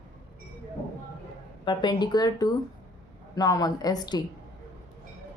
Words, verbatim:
perpendicular to normal S T.